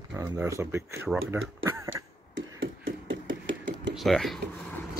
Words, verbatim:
And there's a big rock there. So yeah,